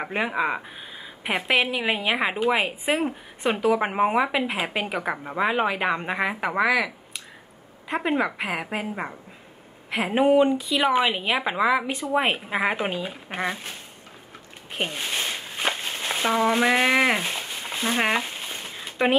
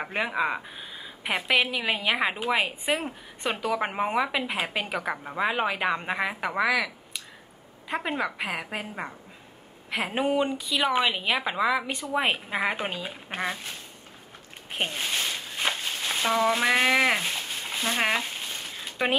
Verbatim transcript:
เรื่องอ่าแผลเป็นอะไรอย่างเงี้ยค่ะด้วยซึ่งส่วนตัวปั่นมองว่าเป็นแผลเป็นเกี่ยวกับแบบว่ารอยดำนะคะแต่ว่าถ้าเป็นแบบแผลเป็นแบบแผลนูนคีรอยอะไรเงี้ยปั่นว่าไม่ช่วยนะคะตัวนี้นะคะโอเคต่อมานะคะตัวนี้